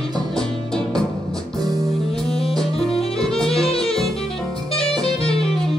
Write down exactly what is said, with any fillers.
(no speech)